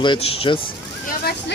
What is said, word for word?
Yetişeceğiz. Yavaşla.